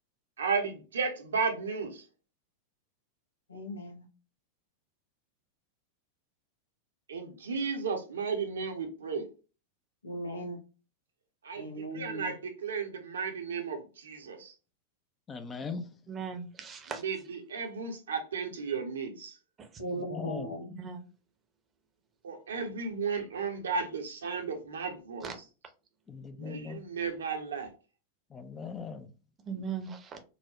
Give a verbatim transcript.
I reject bad news. Amen. In Jesus' mighty name we pray. Amen. I Amen. decree and I declare in the mighty name of Jesus. Amen. Amen. May the heavens attend to your needs. Amen. Amen. For everyone under the sound of my voice, may you never lack. Amen. Amen.